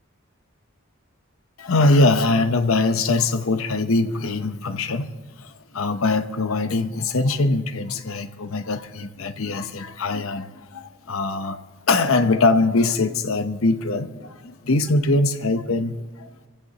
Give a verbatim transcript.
Uh, yeah, and a balanced diet support healthy brain function uh, by providing essential nutrients like omega three fatty acid, iron, uh, and vitamin B six and B twelve. These nutrients help in